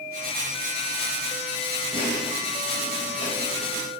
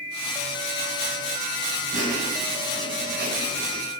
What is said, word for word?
(no speech)